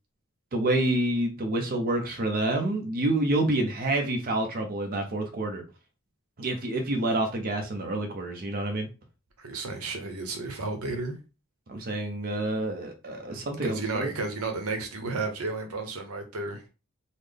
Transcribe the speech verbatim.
the way the whistle works for them, you you'll be in heavy foul trouble in that fourth quarter if you, if you let off the gas in the early quarters. You know what I mean? Are you saying Shai is a foul baiter? I'm saying uh, uh something Because you know, because you know the Knicks do have Jalen Brunson right there.